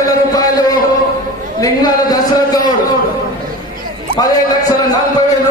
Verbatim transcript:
రూపాయలు లింగాల దశరథ్ గౌడ్ పదిహేను లక్షల నలభై వేలు